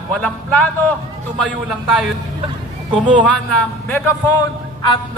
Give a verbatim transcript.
Walang plano, tumayo lang tayo, kumuha ng megaphone at